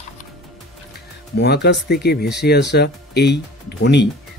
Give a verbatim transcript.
মহাকাশ থেকে ভেসে আসা এই ধ্বনি